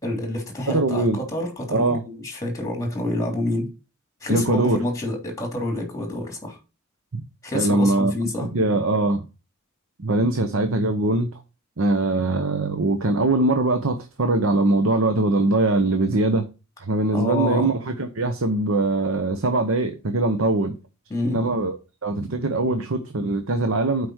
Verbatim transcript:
ال- الافتتاحية قطر بتاع ومين؟ قطر قطر اه، ومين مش فاكر والله كانوا بيلعبوا مين. خسروا هم في الاكوادور. الماتش ده قطر والإكوادور صح. خسروا أصلا لما فيه صح. فالنسيا اه فالنسيا ساعتها جاب جون. آه وكان أول مرة بقى تقعد تتفرج على موضوع الوقت بدل ضايع اللي بزيادة. احنا بالنسبة لنا يوم ما اه. الحكم بيحسب آه سبع دقايق فكده نطول. مم. إنما لو تفتكر أول شوط في كأس العالم